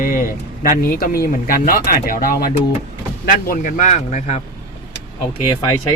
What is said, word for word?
ด้านนี้ก็มีเหมือนกันเนาะอ่ะเดี๋ยวเรามาดูด้านบนกันบ้างนะครับโอเคไฟใช้